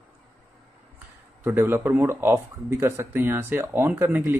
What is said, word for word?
तो developer mode of भी कर सकते हैं यहाँ से। ऑन करने के लिए